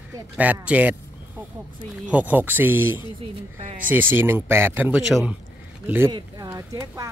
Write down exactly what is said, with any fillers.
แปดเจ็ดหกหกสี่สี่สี่หนึ่งแปดท่านผู้ชมหรือ